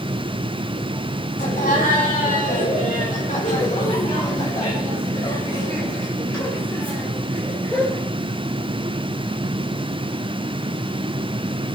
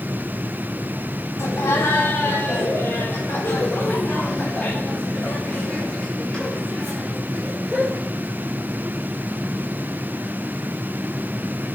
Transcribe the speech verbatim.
(no speech)